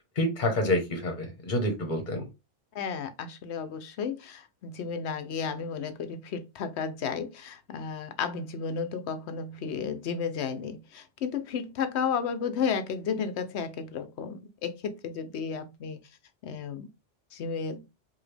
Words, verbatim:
Fit থাকা যায় কিভাবে? যদি একটু বলতেন। হ্যাঁ, আসলে অবশ্যই জিমে না গিয়ে আমি মনে করি ফিট থাকা যায়। আ আমি জীবনেও তো কখনো ফি জিমে যাইনি। কিন্তু ফিট থাকাও আবার বোধহয় একেকজনের কাছে একেক রকম। এক্ষেত্রে যদি আপনি অ্যা জিমে